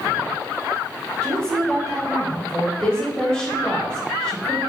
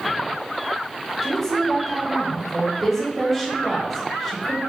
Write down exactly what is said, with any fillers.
Due to lack of room for busy though she was, she couldn't